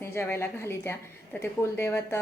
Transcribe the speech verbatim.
ज्या वेळेला घाली त्या तर ते कुलदैवत